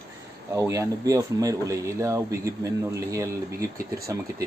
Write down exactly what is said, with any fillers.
او يعني بيقف الميه القليله وبيجيب منه اللي هي اللي بيجيب كتير سمكه